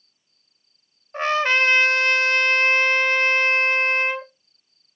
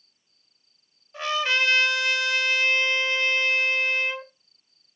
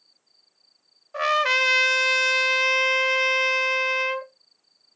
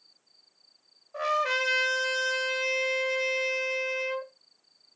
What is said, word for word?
(no speech)